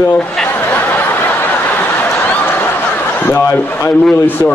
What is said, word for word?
No, I'm, I'm really sorry.